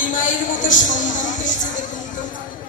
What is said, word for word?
মায়ের মতো সন্তান পেয়েছে দেখুন তো।